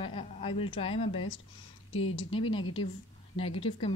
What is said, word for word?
I will try my best कि जितने भी नेगेटिव नेगेटिव